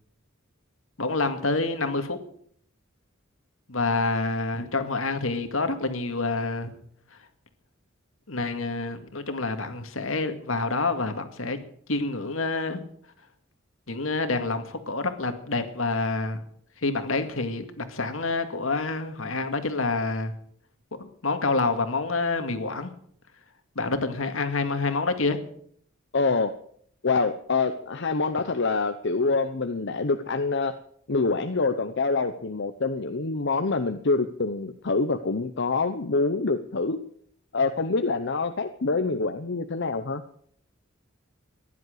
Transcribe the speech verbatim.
bốn mươi lăm tới năm mươi phút. Và trong Hội An thì có rất là nhiều uh, nàng uh, nói chung là bạn sẽ vào đó và bạn sẽ chiêm ngưỡng uh, những uh, đèn lồng phố cổ rất là đẹp. Và khi bạn đến thì đặc sản uh, của Hội An đó chính là món cao lầu và món uh, mì Quảng. Bạn đã từng hay ăn hai hai món đó chưa? Ồ, wow, ờ, hai món đó thật là kiểu ờ, mình đã được ăn ờ, mì Quảng rồi, còn cao lầu thì một trong những món mà mình chưa được từng được thử và cũng có muốn được thử. Ờ, không biết là nó khác với mì Quảng như thế nào ha?